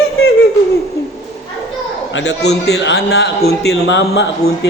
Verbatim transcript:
Ada kuntil anak, kuntil mama, kuntil